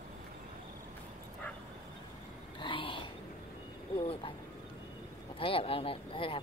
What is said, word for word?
Ui, thấy là bạn thấy